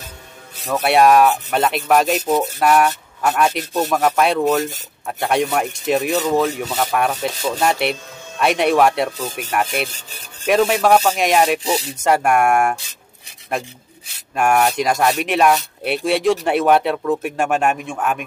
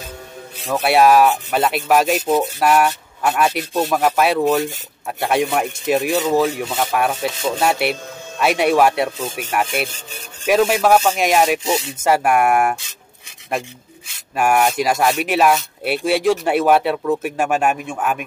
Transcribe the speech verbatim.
No, kaya malaking bagay po na ang atin pong mga firewall at saka yung mga exterior wall, yung mga parapet po natin ay nai-waterproofing natin. Pero may mga pangyayari po minsan na nag na sinasabi nila, eh Kuya Jude, nai-waterproofing naman namin yung aming